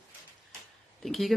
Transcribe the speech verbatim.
Den kigger